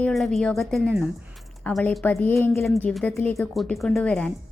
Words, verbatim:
യുള്ള വിയോഗത്തിൽ നിന്നും അവളെ പതിയെയെങ്കിലും ജീവിതത്തിലേക്ക് കൂട്ടിക്കൊണ്ടുവരാൻ